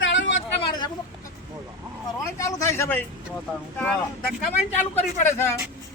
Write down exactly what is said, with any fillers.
ચાલુ થાય છે ભાઈ ધક્કા ચાલુ કરવી પડે છે.